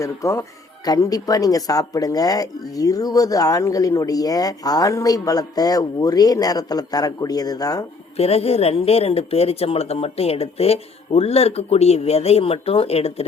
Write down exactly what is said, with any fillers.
இருக்கும். கண்டிப்பா நீங்க சாப்பிடுங்க. இருபது ஆண்களினுடைய ஆண்மை பலத்தை ஒரே நேரத்துல தரக்கூடியதுதான். பிறகு ரெண்டே ரெண்டு பேரிச்சம்பழத்தை மட்டும் எடுத்து உள்ள இருக்கக்கூடிய விதையை மட்டும் எடுத்துட்டு